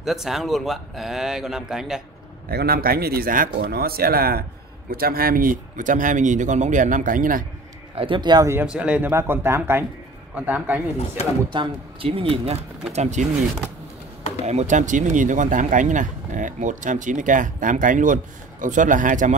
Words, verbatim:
rất sáng luôn các bạn. Đấy, con năm cánh đây. Đấy, con năm cánh này thì giá của nó sẽ là một trăm hai mươi nghìn, một trăm hai mươi nghìn cho con bóng đèn năm cánh như này. Đấy, tiếp theo thì em sẽ lên cho bác con tám cánh. Con tám cánh này thì sẽ là một trăm chín mươi nghìn nhá, một trăm chín mươi nghìn. Đấy, một trăm chín mươi nghìn cho con tám cánh như này. Đấy, một trăm chín mươi k, tám cánh luôn. Công suất là hai trăm oát.